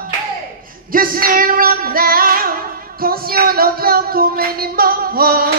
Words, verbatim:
Just stand right now, cause you're not welcome anymore.